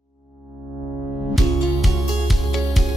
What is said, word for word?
(no speech)